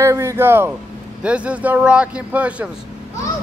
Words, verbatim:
Here we go. This is the rocking push-ups.